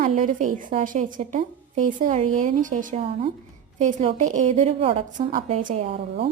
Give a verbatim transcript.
നല്ലൊരു face wash വെച്ചിട്ട് face കഴുകിയതിന് ശേഷമാണ് ഫേസിലോട്ട് ഏതൊരു പ്രോഡക്ട്സും അപ്ലൈ ചെയ്യാറുള്ളൂ.